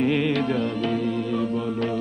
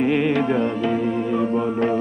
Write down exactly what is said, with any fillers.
যাবে বলো।